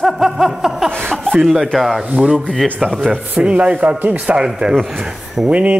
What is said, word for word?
Feel like a guru Kickstarter. Feel like a Kickstarter. We need